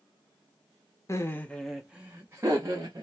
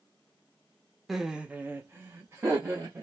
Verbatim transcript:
(no speech)